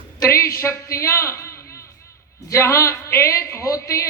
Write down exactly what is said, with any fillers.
त्रिशक्तियां जहां एक होती हैं